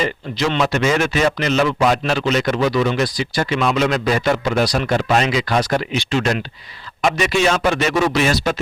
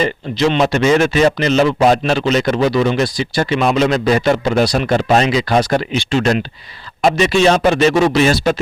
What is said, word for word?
जो मतभेद थे अपने लव पार्टनर को लेकर वो दूर होंगे। शिक्षा के मामलों में बेहतर प्रदर्शन कर पाएंगे खासकर स्टूडेंट। अब देखिए यहाँ पर देवगुरु बृहस्पति